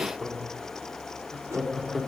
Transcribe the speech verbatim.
(no speech)